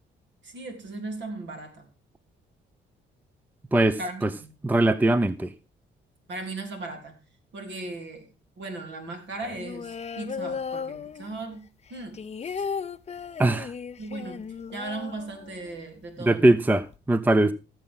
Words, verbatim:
Sí, entonces no es tan barata. Pues, Para, pues relativamente. para mí no es tan barata. Porque, bueno, la más cara Have you es Pizza ever Hut, porque Pizza loved? Hut, hmm, Do you believe bueno, in ya hablamos love? bastante de, de De todo. pizza, me parece.